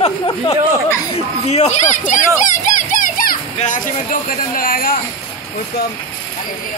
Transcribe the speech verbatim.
जियो जियो जियो गराची में दो कदम लगाएगा उसको